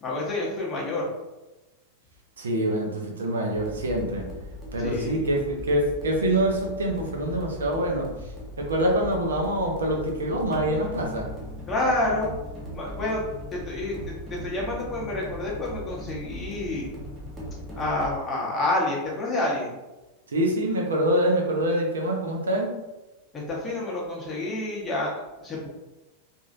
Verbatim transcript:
Ah, pues yo fui el mayor. Sí, bueno, tú fuiste el mayor siempre. Pero sí, sí que, que, que fino esos tiempos, fueron demasiado buenos. ¿Recuerdas cuando jugamos pelotiqueros María en casa? Claro. Bueno, te estoy, te, te estoy llamando pues me recordé pues me conseguí a, a, a Alien. ¿Te acuerdas de Alien? Sí, sí, me acuerdo de él, me acuerdo de él. ¿Qué más? ¿Cómo está él? Está fino, me lo conseguí, ya se